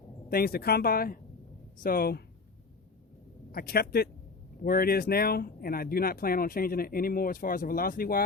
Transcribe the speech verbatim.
things to come by. So I kept it where it is now, and I do not plan on changing it anymore as far as the velocity wise.